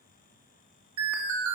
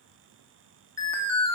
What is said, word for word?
(no speech)